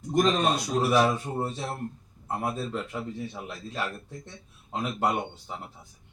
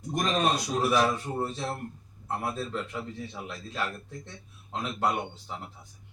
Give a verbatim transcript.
ঘুরে দাঁড়ানো শুরু দাঁড়ানো শুরু হয়েছে। এখন আমাদের ব্যবসা বিজনেস আল্লাহ দিলে আগের থেকে অনেক ভালো অবস্থানত আছে।